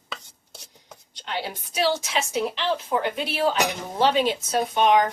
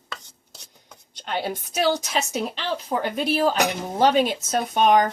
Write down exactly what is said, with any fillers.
which I am still testing out for a video. I am loving it so far.